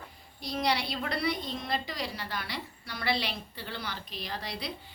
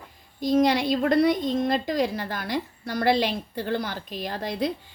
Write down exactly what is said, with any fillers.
ഇങ്ങനെ ഇവിടുന്ന് ഇങ്ങോട്ട് വരുന്നതാണ് നമ്മുടെ ലെങ്ത്തുകൾ മാർക്ക് ചെയ്യുക. അതായത്